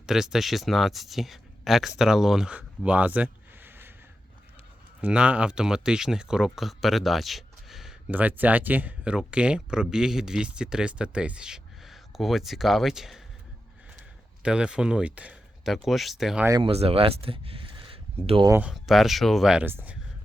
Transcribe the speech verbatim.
триста шістнадцять Extra Long бази на автоматичних коробках передач. двадцяті роки, пробіги двісті-триста тисяч. Кого цікавить, телефонуйте. Також встигаємо завести до першого вересня.